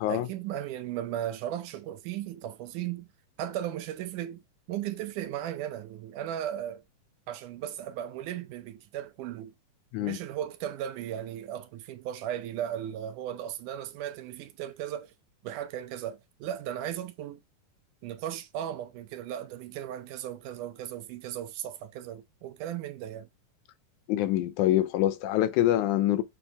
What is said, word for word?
اه. اكيد ما يعني ما ما شرحش كل- في تفاصيل، حتى لو مش هتفرق ممكن تفرق معايا انا. يعني انا آه، عشان بس ابقى ملم بالكتاب كله، مش مم. اللي هو الكتاب ده بي- يعني ادخل فيه نقاش عادي، لا ال- هو ده اصل ده انا سمعت ان في كتاب كذا بيحكي عن كذا، لا ده انا عايز ادخل نقاش اعمق من كده، لا ده بيتكلم عن كذا وكذا وكذا وفي كذا وفي صفحة كذا وكلام من ده يعني. جميل. طيب خلاص، تعالى كده نروح